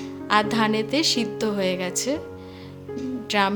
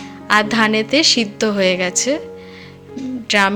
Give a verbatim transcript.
আর ধানেতে সিদ্ধ হয়ে গেছে। ড্রামে